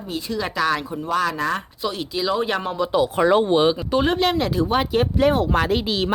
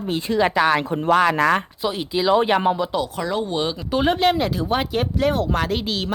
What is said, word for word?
มีชื่ออาจารย์คนว่านะโซอิจิโร่ยามาโมโตะคอลเลอร์เวิร์กตัวเล่มๆเนี่ยถือว่าเย็บเล่มออกมาได้ดี